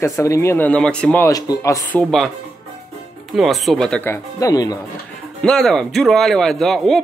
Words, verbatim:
Современная на максималочку, особо, ну особо такая, да ну и надо. Надо вам дюралевая, да, оп.